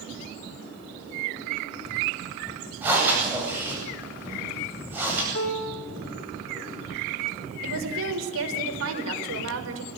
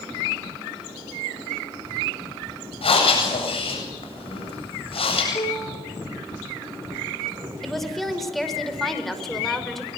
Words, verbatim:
It was a feeling scarcely defined enough to allow her to